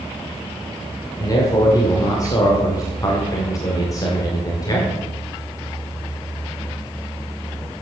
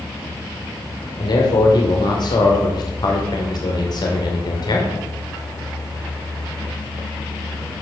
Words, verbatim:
Therefore, he will not sorrow for his punishment until he had suffered any more terror.